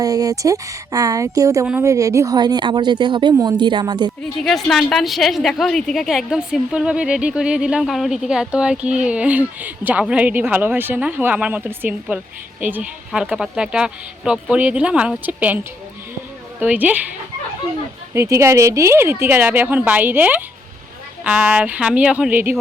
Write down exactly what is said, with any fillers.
হয়ে গেছে আর কেউ তেমনভাবে রেডি হয়নি, আবার যেতে হবে মন্দির আমাদের। ঋতিকার স্নান টান শেষ, দেখো ঋতিকাকে একদম সিম্পলভাবে রেডি করিয়ে দিলাম, কারণ ঋতিকা এত আর কি জাউরা রেডি ভালোবাসে না, ও আমার মতন সিম্পল। এই যে হালকা পাতলা একটা টপ পরিয়ে দিলাম আর হচ্ছে প্যান্ট। তো এই যে ঋতিকা রেডি, ঋতিকা যাবে এখন বাইরে আর আমিও এখন রেডি